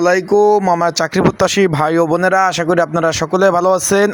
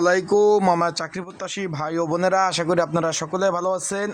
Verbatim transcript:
আসসালামু আলাইকুম আমার চাকরি প্রত্যাশী ভাই ও বোনেরা, আশা করি আপনারা সকলে ভালো আছেন।